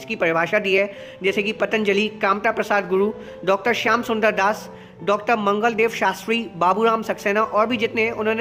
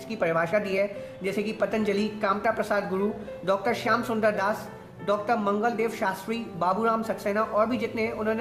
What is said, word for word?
इसकी परिभाषा दी है, जैसे कि पतंजलि, कामता प्रसाद गुरु, डॉक्टर श्याम सुंदर दास, डॉक्टर मंगल देव शास्त्री, बाबूराम सक्सेना और भी जितने हैं उन्होंने